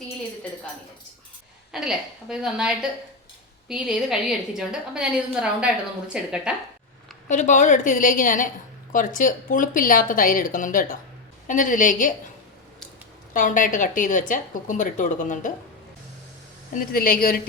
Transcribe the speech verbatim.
Peel ചെയ്തിട്ടെടുക്കാമെന്ന് വിചാരിച്ചു. കണ്ടില്ലേ? അപ്പോൾ ഇത് നന്നായിട്ട് പീൽ ചെയ്ത് കഴുകി എടുത്തിട്ടുണ്ട്. അപ്പോൾ ഞാൻ ഇതൊന്ന് റൗണ്ടായിട്ടൊന്ന് മുറിച്ചെടുക്കട്ടെ. ഒരു ബൗൾ എടുത്ത് ഇതിലേക്ക് ഞാൻ കുറച്ച് പുളിപ്പില്ലാത്ത തൈര് എടുക്കുന്നുണ്ട് കേട്ടോ. എന്നിട്ട് ഇതിലേക്ക് റൗണ്ടായിട്ട് കട്ട് ചെയ്ത് വെച്ച കുക്കുംബർ ഇട്ട് കൊടുക്കുന്നുണ്ട്. എന്നിട്ട് ഇതിലേക്ക് ഒരു